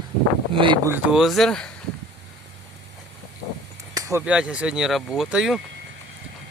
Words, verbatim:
Мій бульдозер. Опять я сьогодні працюю.